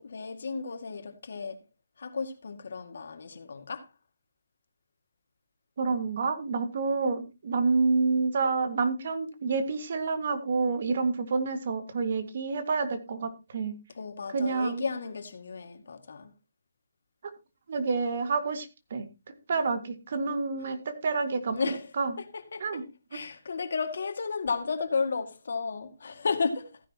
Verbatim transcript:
외진 곳에 이렇게 하고 싶은 그런 마음이신 건가? 그런가? 나도 남자, 남편, 예비 신랑하고 이런 부분에서 더 얘기해봐야 될 것 같아. 어, 맞아. 그냥 얘기하는 게 중요해. 맞아. 특별하게 하고 싶대. 특별하게. 그놈의 특별하게가 뭘까? 응. 근데 그렇게 해주는 남자도 별로 없어.